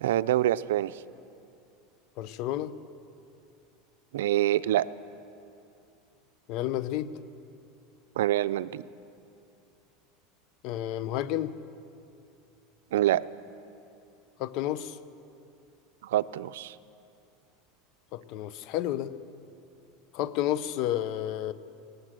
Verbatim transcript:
دوري اسباني. برشلونة؟ إيه لا. ريال مدريد؟ ريال مدريد. آه مهاجم؟ لا. خط نص؟ خط نص. خط نص حلو ده. خط نص آه